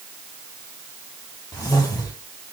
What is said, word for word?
(no speech)